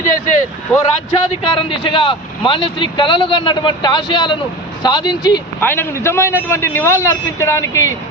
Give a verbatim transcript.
చేసే ఓ రాజ్యాధికారం దిశగా మాన్యశ్రీ కలలుగా ఉన్నటువంటి ఆశయాలను సాధించి ఆయనకు నిజమైనటువంటి నివాళులు అర్పించడానికి